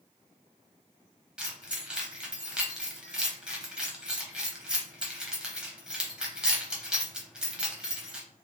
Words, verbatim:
(no speech)